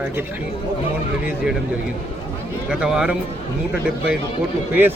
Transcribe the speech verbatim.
ప్యాకేజ్కి amount release చేయడం జరిగింది. గత వారం నూట డెబ్బై ఐదు కోట్లు పేస్